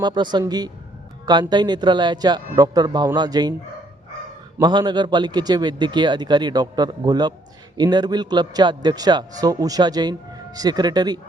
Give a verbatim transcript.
प्रसंगी कांताई नेत्रालयाच्या डॉक्टर भावना जैन, महानगरपालिकेचे वैद्यकीय अधिकारी डॉक्टर घोलप, इनरव्हील क्लबच्या अध्यक्षा सौ उषा जैन, सेक्रेटरी